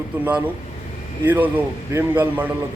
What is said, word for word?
చెప్తున్నాను. ఈరోజు భీమ్గల్ మండలం